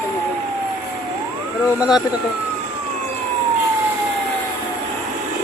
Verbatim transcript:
Pero malapit na to.